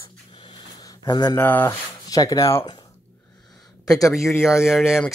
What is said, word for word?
And then uh, check it out. Picked up a U D R the other day. I'm